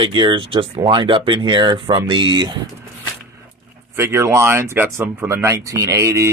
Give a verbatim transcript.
figures just lined up in here from the figure lines. Got some from the nineteen eighties.